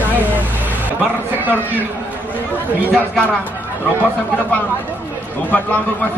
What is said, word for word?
Bar sektor kiri. Bijak sekarang. Terobosan ke depan. Umpan lambung masih.